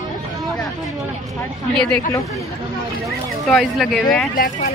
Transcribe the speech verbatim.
ये देख लो टॉयज लगे हुए हैं।